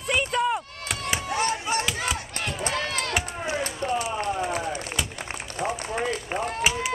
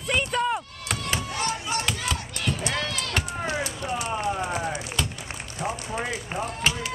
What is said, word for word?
Cecil! Tough break, tough break.